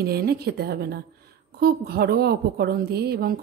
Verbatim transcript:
কিনে এনে খেতে হবে না। খুব ঘরোয়া উপকরণ দিয়ে এবং